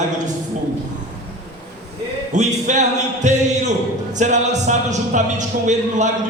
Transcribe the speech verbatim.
água de fogo. O inferno inteiro será lançado juntamente com ele no lago de